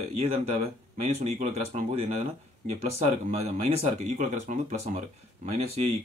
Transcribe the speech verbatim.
ஏ தானே தேவை. Minus one equal cross பண்ணும்போது என்னதுன்னா இங்கே ப்ளஸ்ஸாக இருக்குது, மைனஸாக இருக்குது. ஈக்குவல் கிராஸ் பண்ணும்போது ப்ளஸ்ஸாக மாறும். மைனஸ் ஏ